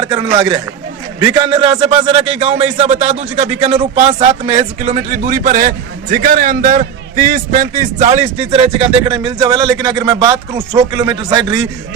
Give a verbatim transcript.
करने लग रहा है। बीकानेर आसे पास कई गाँव में ऐसा बता दूं जी बीकानेर पांच सात महज किलोमीटर दूरी पर है, जिगर अंदर तीस पैंतीस चालीस टीचर है देखने मिल जावेला। लेकिन अगर मैं बात करूं सौ किलोमीटर साइड रही